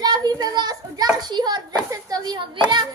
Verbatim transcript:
Zdravíme vás od dalšího desetového videa.